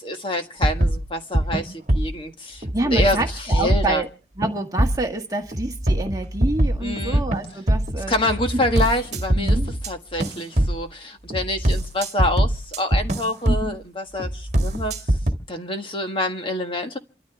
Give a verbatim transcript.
ist halt keine so wasserreiche Gegend. Ja, Sind man eher so sagt ja auch, Felder. weil da, wo Wasser ist, da fließt die Energie und so. Mhm. Also das, Das äh, kann man gut vergleichen. Bei mir ist mhm. es tatsächlich so. Und wenn ich ins Wasser aus, au- eintauche, im Wasser schwimme, dann bin ich so in meinem Element.